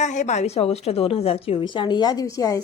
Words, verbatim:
आहे बावीस ऑगस्ट दोन हजार चोवीस आणि या दिवशी आहे